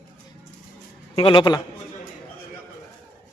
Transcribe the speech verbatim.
ఇంకా లోపల